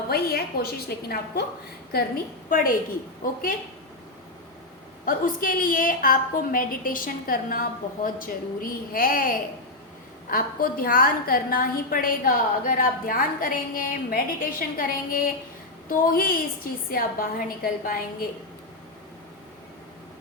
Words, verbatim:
वही है, कोशिश लेकिन आपको करनी पड़ेगी। ओके, और उसके लिए आपको मेडिटेशन करना बहुत ज़रूरी है। आपको ध्यान करना ही पड़ेगा। अगर आप ध्यान करेंगे, मेडिटेशन करेंगे, तो ही इस चीज़ से आप बाहर निकल पाएंगे।